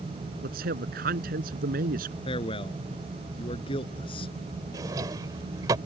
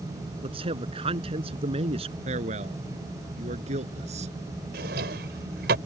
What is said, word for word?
Let's have the contents of the manuscript. Farewell. You are guiltless.